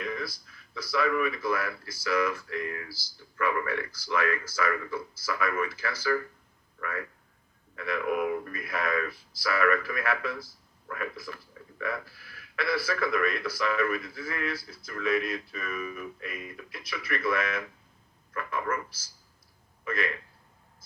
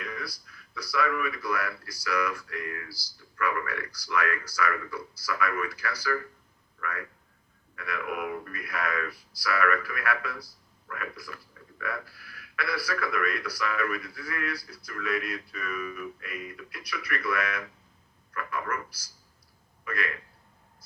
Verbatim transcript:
is the thyroid gland itself is problematic, like thyroid, thyroid cancer, right? And then, or we have thyroidectomy happens, right? Something like that. And then secondary, the thyroid disease is related to a the pituitary gland problems. Again,